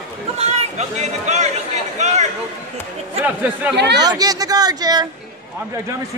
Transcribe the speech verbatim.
Come on. Don't get in the guard. Don't get in the guard. Sit up. Just sit up. Don't get in the guard, Jared. I'm dummy.